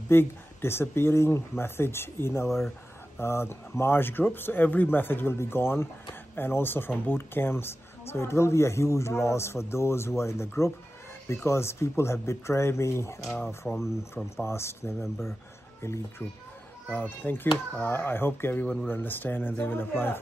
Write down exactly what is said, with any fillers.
big disappearing message in our uh, March group. So every message will be gone, and also from boot camps. So it will be a huge loss for those who are in the group, because people have betrayed me uh, from from past November elite group. Uh, thank you. Uh, I hope everyone will understand and they will apply.